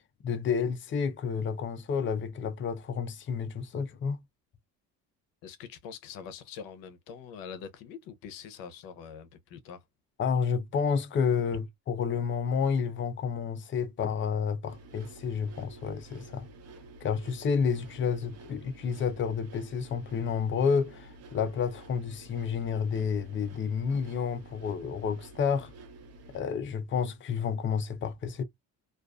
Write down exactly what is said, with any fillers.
de D L C que la console avec la plateforme Steam et tout ça, tu vois. Est-ce que tu penses que ça va sortir en même temps à la date limite ou P C ça sort euh, un peu plus tard? Alors, je pense que pour le moment, ils vont commencer par, euh, par P C, je pense, ouais, c'est ça. Car tu sais, les utilis- utilisateurs de P C sont plus nombreux. La plateforme de Steam génère des, des, des millions pour euh, Rockstar. Euh, je pense qu'ils vont commencer par P C.